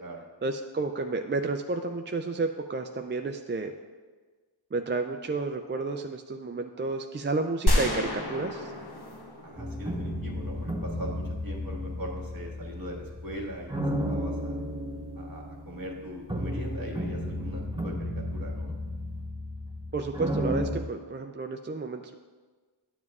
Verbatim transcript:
claro. Entonces, como que me me transporta mucho a esas épocas. También, este, me trae muchos recuerdos en estos momentos, quizá la música y caricaturas. Ah, sí, definitivo, ¿no? Porque pasabas mucho tiempo, a lo mejor, no sé, saliendo de la escuela y te sentabas a a a comer tu tu merienda y veías algún tipo de caricatura, ¿no? Por supuesto, la verdad es que, por por ejemplo, en estos momentos